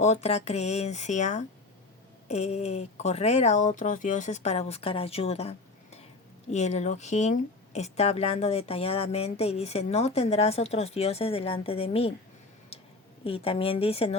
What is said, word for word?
otra creencia, eh, correr a otros dioses para buscar ayuda. Y el Elohim está hablando detalladamente y dice, no tendrás otros dioses delante de mí. Y también dice, no